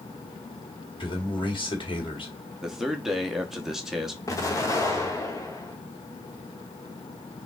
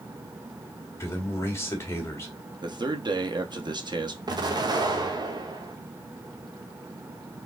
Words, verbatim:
To them race the tailors. The third day after this task,